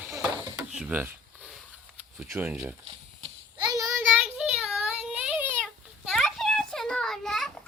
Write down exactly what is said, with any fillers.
Süper. Fıçı oyuncak. Ben oradaki oynayayım. Ne yapıyorsun orada?